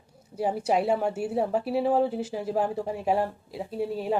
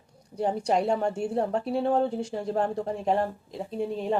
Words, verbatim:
যে আমি চাইলাম আর দিয়ে দিলাম, বা কিনে নেওয়ারও জিনিস নয় যে বা আমি দোকানে গেলাম এটা কিনে নিয়ে এলাম